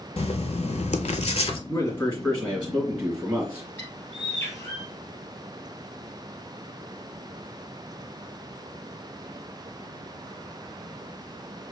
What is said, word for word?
You are the first person I have spoken to for months.